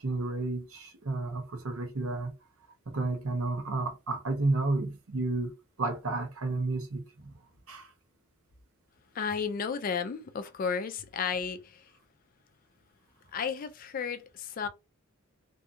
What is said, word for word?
Jimmy Rage, uh, Fuerza Regida, Ataque Cannon. Uh, I, I don't know if you like that kind of music. I know them, of course. I I have heard some